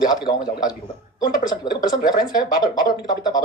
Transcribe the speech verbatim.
देहात के गांव में जाओगे आज भी होगा, तो उन पर प्रश्न क्यों? देखो प्रश्न रेफरेंस है बाबर, बाबर अपनी किताब लिखता है,